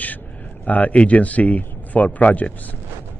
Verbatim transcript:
uh, agency for projects.